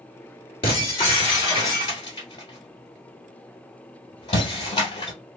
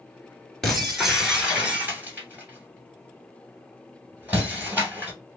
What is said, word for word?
(no speech)